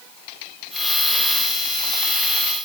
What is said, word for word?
(no speech)